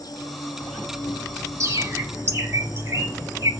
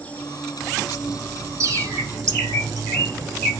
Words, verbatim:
(no speech)